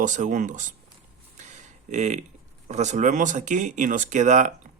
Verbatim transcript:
dos segundos. Eh, resolvemos aquí y nos queda